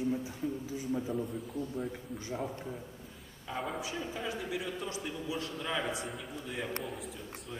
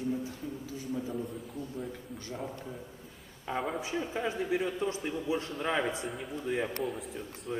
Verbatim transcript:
Дуже металловый кубик, жалко. А вообще каждый берет то, что ему больше нравится. Не буду я полностью свою